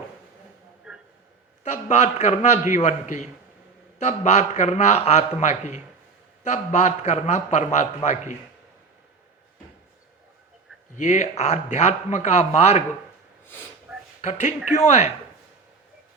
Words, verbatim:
तब बात करना जीवन की, तब बात करना आत्मा की, तब बात करना परमात्मा की। ये आध्यात्म का मार्ग कठिन क्यों है?